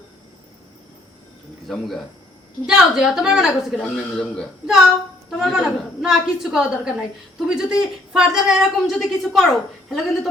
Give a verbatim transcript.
তুমি কি যামুগা যাও যাও তোমার মানা করছ কেন আমি যামুগা যাও তোমার মানা না কিছু করার দরকার নাই তুমি যদি ফার্দার এরকম যদি কিছু করো তাহলে কিন্তু